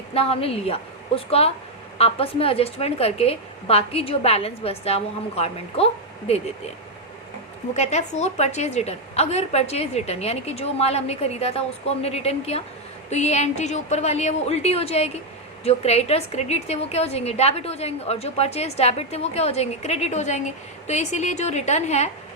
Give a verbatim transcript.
जितना हमने लिया उसका आपस में एडजस्टमेंट करके बाकी जो बैलेंस बचता है वो हम गवर्नमेंट को दे देते हैं। वो कहता है फोर परचेज रिटर्न, अगर परचेज रिटर्न यानी कि जो माल हमने खरीदा था उसको हमने रिटर्न किया तो ये एंट्री जो ऊपर वाली है वो उल्टी हो जाएगी। जो क्रेडिटर्स क्रेडिट थे वो क्या हो जाएंगे, डेबिट हो जाएंगे, और जो परचेज डेबिट थे वो क्या हो जाएंगे, क्रेडिट हो जाएंगे। तो इसीलिए जो रिटर्न है